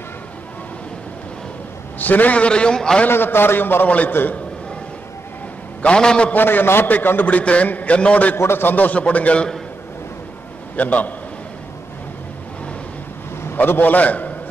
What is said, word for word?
சிநேகிதரையும் அயலகத்தாரையும் வரவழைத்து காணாமற் போன என் நாட்டை கண்டுபிடித்தேன், என்னோட கூட சந்தோஷப்படுங்கள் என்றான். அதுபோல